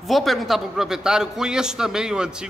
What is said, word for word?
Vou perguntar para o proprietário, conheço também o antigo